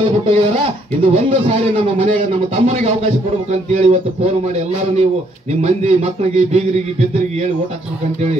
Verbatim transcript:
ಇದು ಒಂದು ಸಾರಿ ನಮ್ಮ ಮನೆಗೆ ನಮ್ಮ ತಮ್ಮನಿಗೆ ಅವಕಾಶ ಕೊಡ್ಬೇಕಂತ ಹೇಳಿ ಇವತ್ತು ಫೋನ್ ಮಾಡಿ ಎಲ್ಲರೂ ನೀವು ನಿಮ್ಮ ಮಂದಿ ಮಕ್ಕಳಿಗೆ ಬೀಗರಿಗೆ ಬಿದ್ದರಿಗೆ ಹೇಳಿ ಓಟ್ ಹಾಕ್ಸ್ಬೇಕಂತ ಹೇಳಿ